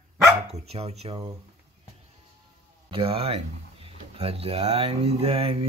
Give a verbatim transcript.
Ecco, ciao ciao. Dai, dai, dai.